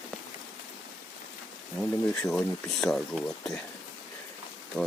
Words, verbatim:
Будемо їх сьогодні підсаджувати.